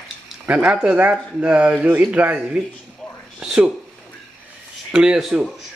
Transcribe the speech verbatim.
And after that, uh, you eat rice with soup, clear soup.